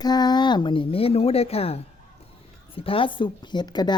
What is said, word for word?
ค่ะมื้อนี้เมนูเด้อค่ะสิพาซุปเห็ดกระด้าง